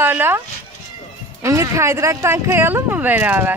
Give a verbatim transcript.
Ummit kaydıraktan kayalım mı beraber?